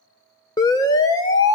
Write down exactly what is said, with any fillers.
(no speech)